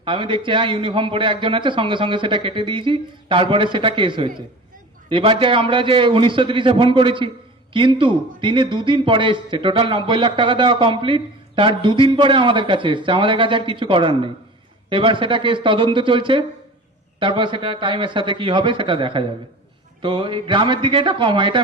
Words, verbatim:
আমি দেখছি হ্যাঁ ইউনিফর্ম পরে একজন আছে, সঙ্গে সঙ্গে সেটা কেটে দিয়েছি, তারপরে সেটা কেস হয়েছে। এবার যে আমরা যে উনিশশো তিরিশে ফোন করেছি, কিন্তু তিনি দুদিন পরে এসছে, টোটাল নব্বই লাখ টাকা দেওয়া কমপ্লিট, তার দুদিন পরে আমাদের কাছে এসছে, আমাদের কাছে আর কিছু করার নেই। এবার সেটা কেস তদন্ত চলছে, তারপর সেটা টাইমের সাথে কি হবে সেটা দেখা যাবে। তো এই গ্রামের দিকে এটা কম হয়, এটা